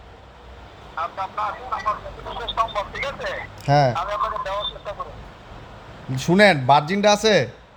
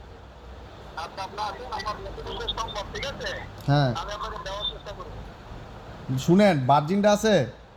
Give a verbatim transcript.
হ্যাঁ শুনেন, ভার্জিনটা আছে